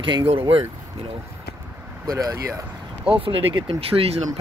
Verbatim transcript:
can't go to work, you know. But uh, yeah, hopefully they get them trees and them